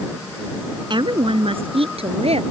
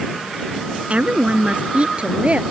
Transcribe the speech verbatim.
Everyone must eat to live.